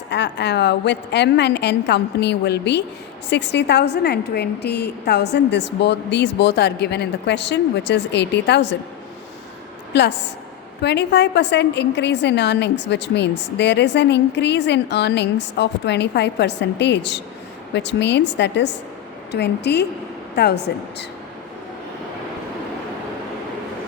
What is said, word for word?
uh, uh, with M and N company will be sixty thousand and twenty thousand. This both these both are given in the question, which is eighty thousand. Plus twenty-five percent increase in earnings, which means there is an increase in earnings of twenty-five percentage, which means that is twenty thousand.